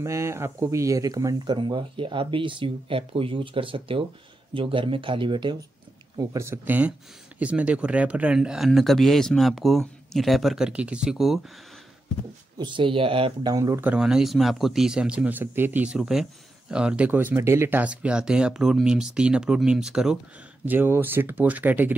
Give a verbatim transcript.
मैं आपको भी ये रिकमेंड करूँगा कि आप भी इस ऐप को यूज कर सकते हो, जो घर में खाली बैठे वो कर सकते हैं। इसमें देखो रेफर एंड अर्न का भी है, इसमें आपको रेफर करके किसी को उससे यह ऐप डाउनलोड करवाना है। इसमें आपको तीस एम सी मिल सकती है, तीस रुपये। और देखो इसमें डेली टास्क भी आते हैं, अपलोड मीम्स, तीन अपलोड मीम्स करो जो सिट पोस्ट कैटेगरी